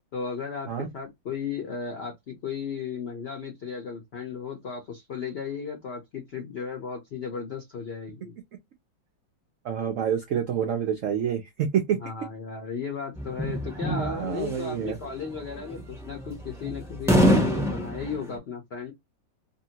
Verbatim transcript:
तो अगर आपके हाँ। साथ कोई अ, आपकी कोई महिला मित्र या गर्लफ्रेंड हो तो आप उसको ले जाइएगा, तो आपकी ट्रिप जो है बहुत ही जबरदस्त हो जाएगी। हाँ भाई, उसके लिए तो होना भी तो चाहिए। हाँ यार, ये बात तो है। तो क्या, हाँ नहीं तो वही आपने है। कॉलेज वगैरह में कुछ ना कुछ किसी न किसी को तो बनाया ही होगा अपना फ्रेंड।